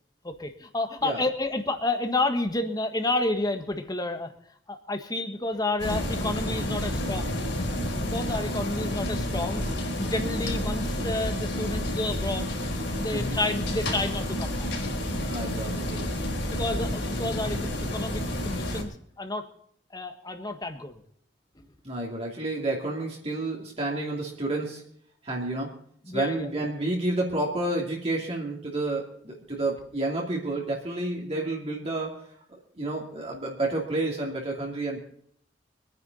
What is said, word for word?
Okay. Uh, uh, Yeah. in, uh, in our region, uh, in our area in particular, uh, uh, I feel because our uh, economy is not as strong, because our economy is not as strong. Generally, once uh, the students go abroad, they try they try not to come back because because our economic conditions are not uh, are not that good. I got actually the economy is still standing on the students' hand. You know, so Yeah, when yeah, when we give the proper education to the to the younger people, definitely they will build a you know a b- better place and better country and